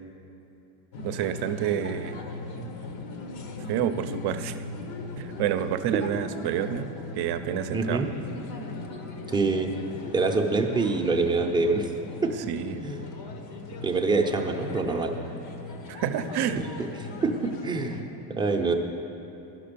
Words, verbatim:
no sé, bastante feo por su parte. Bueno, por parte de la luna superior, ¿no? Que apenas entraba. Ujú. Sí, era suplente y lo eliminaron de una. Sí. Primer día de chamba, ¿no? Lo normal. Ay, no.